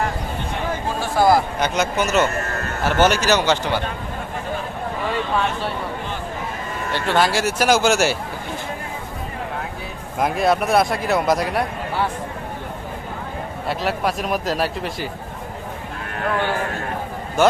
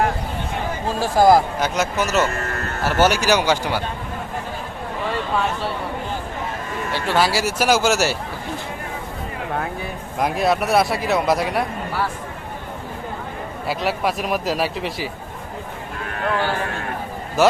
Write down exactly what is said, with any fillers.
এক লাখ পনেরো। আর বলে কিরকম কাস্টমার? একটু ভাঙ্গে দিচ্ছে না উপরে দেয়? ভাঙ্গে। আপনাদের আশা কিরকম বাঁচা কিনা? এক লাখ পাঁচের মধ্যে না একটু বেশি?